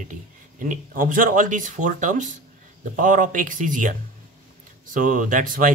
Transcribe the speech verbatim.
And observe all these four terms, the power of x is here. So that's why